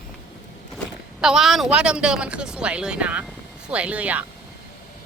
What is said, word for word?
แต่ว่าหนูว่าเดิมๆมันคือสวยเลยนะสวยเลยอะ